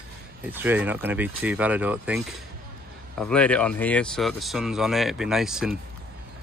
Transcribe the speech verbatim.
it's really not going to be too bad, I don't think. I've laid it on here so that the sun's on it, it'd be nice and